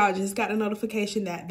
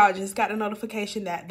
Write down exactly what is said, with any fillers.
I just got a notification that